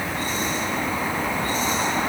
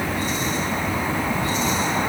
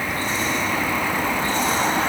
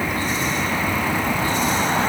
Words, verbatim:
(no speech)